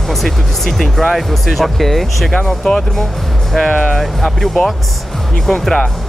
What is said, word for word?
conceito de sit and drive, ou seja, okay. chegar no autódromo, é, abrir o box e encontrar